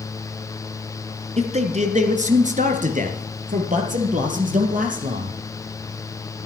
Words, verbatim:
If they did, they would soon starve to death, for buds and blossoms don't last long.